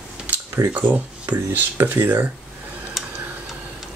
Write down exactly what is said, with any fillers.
Pretty cool, pretty spiffy there.